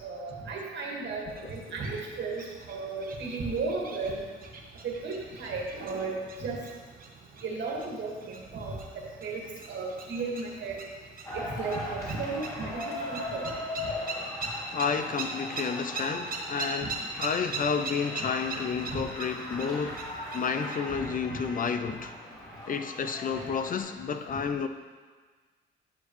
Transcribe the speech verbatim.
I find that when I am stressed or feeling overwhelmed, a good hike or just a long walk in a park that helps uh, clear my head. It's like a form of meditation for me. I completely understand, and I have been trying to incorporate more mindfulness into my route. It's a slow process, but I'm